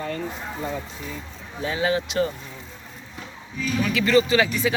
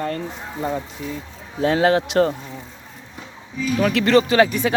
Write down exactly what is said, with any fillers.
Line লাগাচ্ছি line লাগাচ্ছ তোমার কি বিরক্ত লাগতেছে?